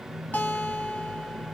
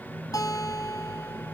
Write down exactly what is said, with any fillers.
(no speech)